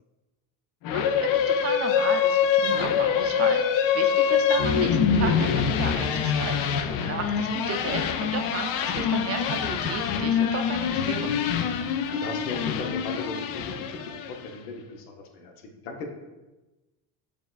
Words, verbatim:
Efterfragen am A ist für Kinder oder Auswahl. Wichtig ist dann, lesen, packen und in der Arbeit zu schreiben. Beachtest bitte F und der Fang ist es dann mehr Qualität für dich und auch deine Mitschüler. Da hast du auf jeden Fall eine weitere Tipps und Tricks und Vorträge, werde ich besonders beherzigen. Danke.